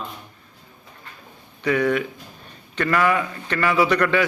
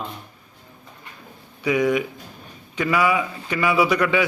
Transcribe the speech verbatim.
ਤੇ ਕਿੰਨਾ ਕਿੰਨਾ ਦੁੱਧ ਕੱਢਿਆ